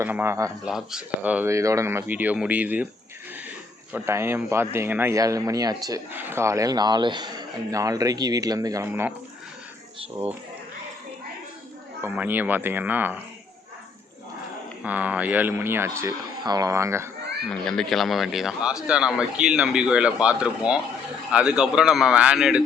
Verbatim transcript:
இப்போ நம்ம வ்ளாக்ஸ் அதாவது இதோட நம்ம வீடியோ முடியுது. இப்போ டைம் பார்த்தீங்கன்னா ஏழு மணி ஆச்சு. காலையில் நாலு நாலரைக்கு வீட்டிலேருந்து கிளம்புனோம். ஸோ இப்போ மணியை பார்த்தீங்கன்னா ஏழு மணி ஆச்சு. அவ்வளோதாங்க, இங்கேருந்து கிளம்ப வேண்டியதான். லாஸ்ட்டாக நம்ம கீழ் நம்பி கோயிலை பார்த்துருப்போம். அதுக்கப்புறம் நம்ம வேன் எடுத்து